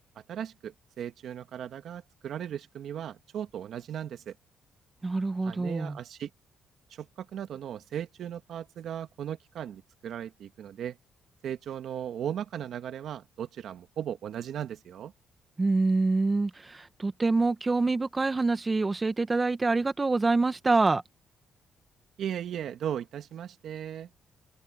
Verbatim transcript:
新しく成虫の体が作られる仕組みは腸と同じなんです。なるほ羽やど。足、触覚などの成虫のパーツがこの期間に作られていくので、成長の大まかな流れはどちらもほぼ同じなんですよ。うーん。とても興味深い話教えていただいてありがとうございました。いえいえ、どういたしまして。